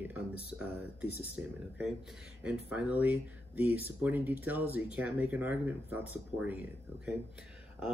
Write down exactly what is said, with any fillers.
on this uh, thesis statement, okay? And finally, the supporting details, you can't make an argument without supporting it, okay?